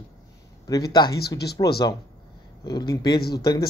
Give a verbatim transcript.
para evitar risco de explosão. Eu limpei eles do tanque desse